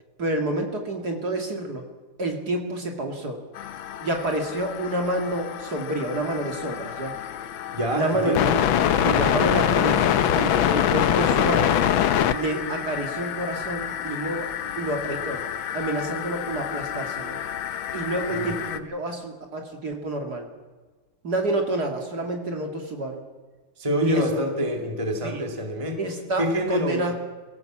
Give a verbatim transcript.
pero en el momento que intentó decirlo, el tiempo se pausó y apareció una mano sombría, una mano de sombras, ¿ya? Ya. La mano le acarició el corazón y lo, lo apretó, amenazándolo con aplastárselo. Y luego el tiempo volvió a su, a su tiempo normal. Nadie notó nada, solamente lo notó Subaru. Se oye bastante interesante ese anime. Está condenado,